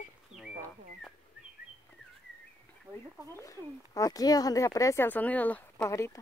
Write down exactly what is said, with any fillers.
Aquí es donde se aprecia el sonido de los pajaritos.